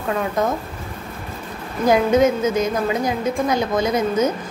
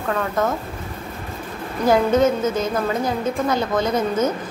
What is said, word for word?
നോക്കണം കേട്ടോ. ഞണ്ട് വെന്തതേ, നമ്മുടെ ഞണ്ട് ഇപ്പം നല്ലപോലെ വെന്ത്